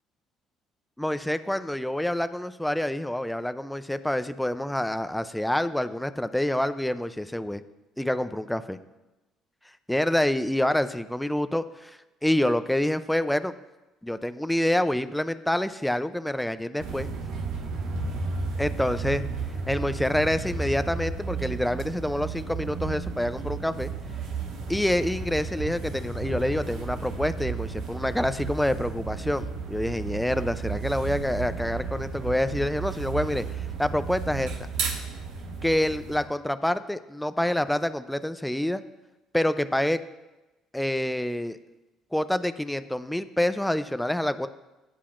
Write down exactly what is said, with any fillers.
Moisés, cuando yo voy a hablar con el usuario, dije, "Wow, voy a hablar con Moisés para ver si podemos a- a- hacer algo, alguna estrategia o algo", y el Moisés se fue y que compró un café. Mierda, y, y ahora en cinco minutos, y yo lo que dije fue, bueno, yo tengo una idea, voy a implementarla y si algo que me regañen después. Entonces, el Moisés regresa inmediatamente porque literalmente se tomó los cinco minutos eso para ir a comprar un café. Y él ingresa y le dije que tenía una, y yo le digo, tengo una propuesta, y el Moisés pone una cara así como de preocupación. Yo dije, mierda, ¿será que la voy a, ca- a cagar con esto que voy a decir? Yo le dije, no, señor güey, mire, la propuesta es esta, que el- la contraparte no pague la plata completa enseguida, pero que pague eh, cuotas de quinientos mil pesos adicionales a la cuota